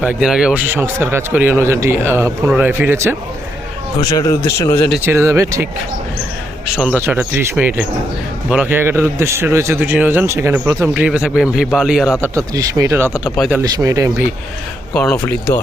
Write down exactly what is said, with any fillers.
কয়েকদিন আগে অবশ্য সংস্কার কাজ করিয়ে নৌযানটি পুনরায় ফিরেছে। ঘোষঘাটের উদ্দেশ্যে নৌযানটি ছেড়ে যাবে ঠিক সন্ধ্যা ছটা তিরিশ মিনিটে। ভোলাখিয়াঘাটের উদ্দেশ্যে রয়েছে দুটি নৌযান, সেখানে প্রথম ট্রিপে থাকবে এমভি বালি আর রাত আটটা তিরিশ মিনিটে, রাত আটটা পঁয়তাল্লিশ মিনিটে এমভি কর্ণফুলী দশ।